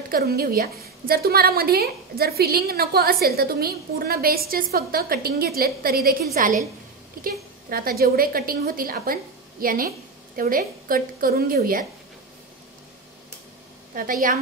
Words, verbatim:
करून घेऊया। जर तुम्हाला मध्ये जर फिलिंग नको असेल तर तुम्ही पूर्ण बेसचेच फक्त कटिंग घेतलेत तरी देखील चालेल, ठीक आहे। तर आता जेवढे कटिंग होतील आपण याने तेवढे कट करून घेऊयात। तर आता या